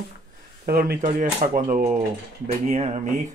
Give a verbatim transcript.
Este dormitorio es para cuando venía mi hija